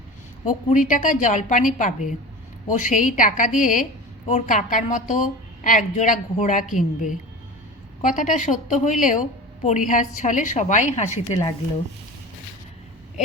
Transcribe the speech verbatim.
ও কুড়ি টাকা জলপানি পাবে। ও সেই টাকা দিয়ে ওর কাকার মতো একজোড়া ঘোড়া কিনবে। কথাটা সত্য হইলেও পরিহাস ছলে সবাই হাসিতে লাগলো।